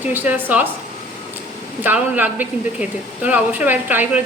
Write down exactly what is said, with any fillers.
মিষ্টি সাস দারুণ লাগবে কিন্তু খেতে। তোমরা অবশ্যই ট্রাই করে